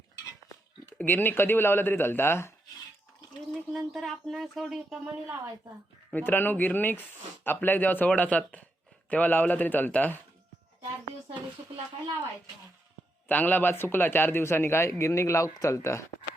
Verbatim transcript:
गिरणीक कधी लावला तरी चालता? गिरणीक नंतर आपल्या सवडीप्रमाणे लावायचा. मित्रांनो, गिरणीक आपल्याक जेव्हा सवड असतात तेव्हा लावला तरी चालता. चार दिवसांनी सुकला काय लावायचा. चांगला भात सुकला चार दिवसांनी काय गिरणीक लावूक चालता.